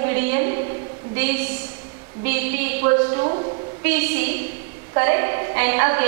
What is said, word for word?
median, this B P equals to P C, correct? And again